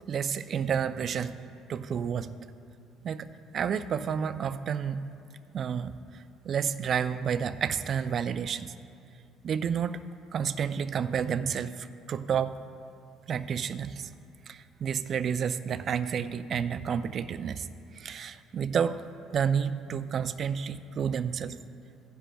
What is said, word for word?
less internal pressure to prove worth. Like average performer often uh, less driven by the external validations. They do not constantly compare themselves to top practitioners. This reduces the anxiety and the competitiveness. Without the need to constantly prove themselves,